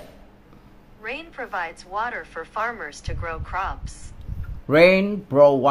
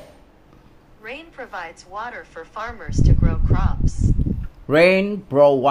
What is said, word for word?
Rain provides water for farmers to grow crops. Rain provides